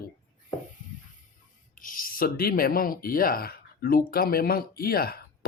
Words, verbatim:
Sedih memang iya, luka memang iya.